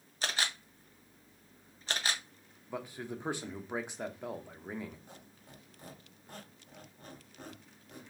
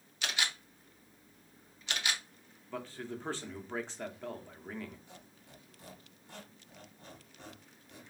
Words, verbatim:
but to the person who breaks that bell by ringing it.